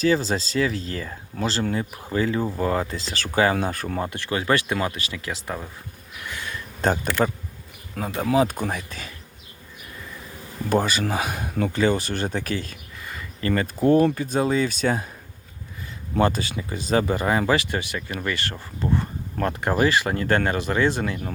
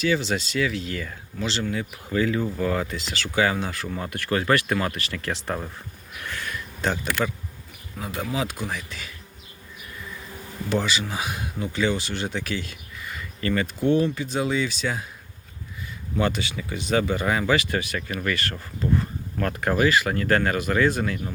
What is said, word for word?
Сів, засів є. Можемо не хвилюватися. Шукаємо нашу маточку. Ось бачите, маточник я ставив. Так, тепер треба матку знайти. Бажано. Нуклеус вже такий і метком підзалився. Маточник ось забираємо. Бачите, ось як він вийшов був. Матка вийшла, ніде не розрізаний.